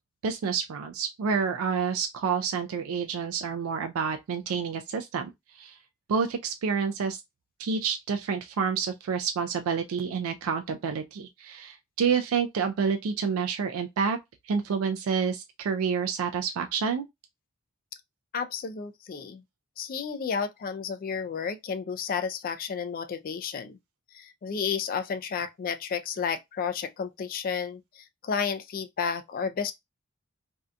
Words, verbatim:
business runs, whereas call center agents are more about maintaining a system. Both experiences teach different forms of responsibility and accountability. Do you think the ability to measure impact influences career satisfaction? Absolutely. Seeing the outcomes of your work can boost satisfaction and motivation. V As often track metrics like project completion, client feedback, or business